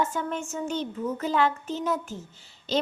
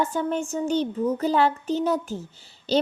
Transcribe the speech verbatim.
સમય સુધી ભૂખ લાગતી નથી.